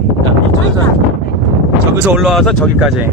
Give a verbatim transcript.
자, 이쪽에서 저기서 올라와서 저기까지.